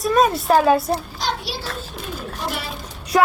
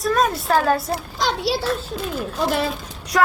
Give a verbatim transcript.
Ver isterlerse. Abi ya da şunu. O da. Şu